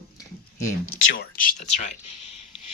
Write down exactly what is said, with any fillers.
Him. George, that's right.